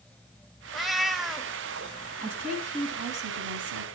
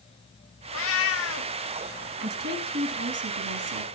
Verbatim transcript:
It takes me twice a day, I said.